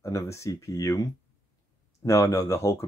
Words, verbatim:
another C P U. Now I know the whole